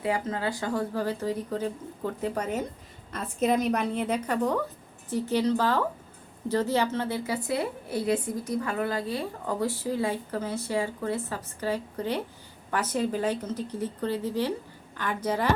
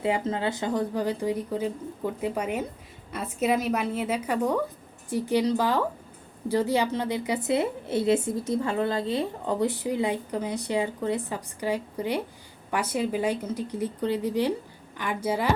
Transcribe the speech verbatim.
আপনারা সহজভাবে তৈরি করে করতে পারেন। আজকের আমি বানিয়ে দেখাবো চিকেন বাও। যদি আপনাদের কাছে এই রেসিপিটি ভালো লাগে অবশ্যই লাইক কমেন্ট শেয়ার করে সাবস্ক্রাইব করে পাশের বেল আইকনটি ক্লিক করে দিবেন। আর যারা